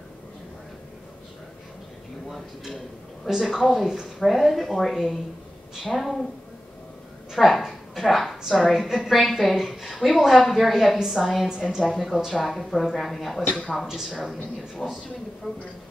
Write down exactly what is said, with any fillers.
If you want to do it. Was it called a thread or a channel? Track. Track, sorry, brain fade. We will have a very heavy science and technical track and programming at Western College is fairly unusual. Who's doing the program?